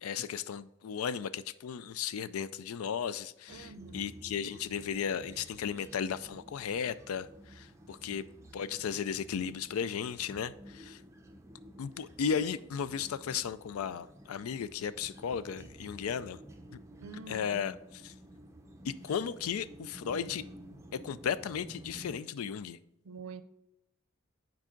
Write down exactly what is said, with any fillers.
essa questão, o ânima, que é tipo um, um ser dentro de nós e que a gente deveria, a gente tem que alimentar ele da forma correta, porque pode trazer desequilíbrios pra gente, né? E aí, uma vez eu estava conversando com uma amiga que é psicóloga junguiana, é, e como que o Freud é completamente diferente do Jung. Muito.